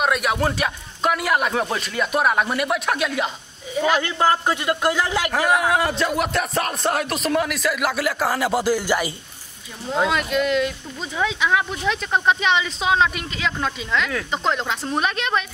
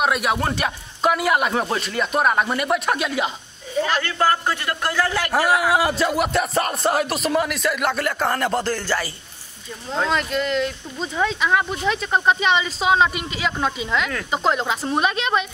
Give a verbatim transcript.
रैया मुंटिया कनिया लग में बैठ लिया तोरा लग में नहीं बैठा गेलिया वही बाप के जो कैला लाग गेल हां जब ओते साल से है दुश्मनी से लगले कहां बदल जाई मोय के तू बुझै अहाँ बुझै छ कलकतिया वाली सौ नटिन के एक नटिन है तो कोई ओकरा से मुंह लगेबै